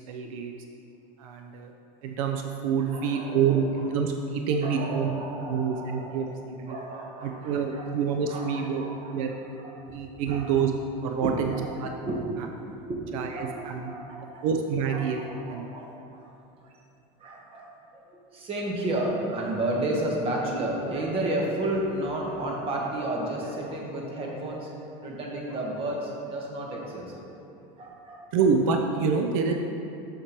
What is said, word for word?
cell gates, and uh, in terms of food we own, in terms of eating we own McDonald's and K F C, right? But uh, to be honest, we were we are eating those rotten chapatis and chais and of course Maggie every time. Same here, and birthdays as bachelor, either a full non on party or just sitting with headphones pretending the birds does not exist. True, but you know there is